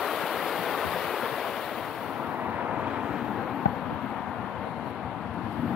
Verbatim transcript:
(no speech)